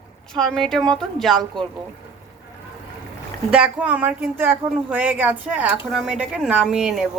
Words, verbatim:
ছয় মিনিটের মতন জাল করব। দেখো আমার কিন্তু এখন হয়ে গেছে, এখন আমি এটাকে নামিয়ে নেব।